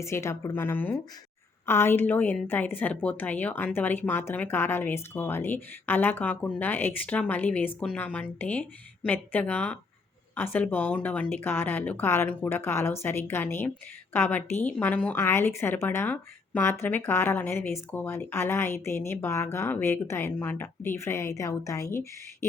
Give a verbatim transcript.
వేసేటప్పుడు మనము ఆయిల్లో ఎంత అయితే సరిపోతాయో అంతవరకు మాత్రమే కారాలు వేసుకోవాలి. అలా కాకుండా ఎక్స్ట్రా మళ్ళీ వేసుకున్నామంటే మెత్తగా అసలు బాగుండవండి కారాలు. కారం కూడా కాలవు సరిగ్గానే. కాబట్టి మనము ఆయిల్కి సరిపడా మాత్రమే కారాలు అనేది వేసుకోవాలి. అలా అయితేనే బాగా వేగుతాయి అన్నమాట, డీప్ ఫ్రై అయితే అవుతాయి.